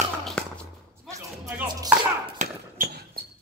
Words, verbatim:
I go. I go.